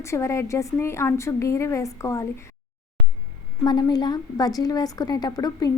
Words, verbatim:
చివరి ఎడ్జెస్ని అంచు గీరి వేసుకోవాలి. మనం ఇలా బజ్జీలు వేసుకునేటప్పుడు పిండి